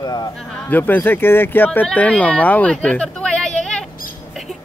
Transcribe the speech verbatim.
Ajá. Yo pensé que de aquí a Petén nomás usted. La tortuga ya llegué.